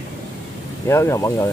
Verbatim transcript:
Nhớ nha mọi người.